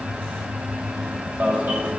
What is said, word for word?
Uh,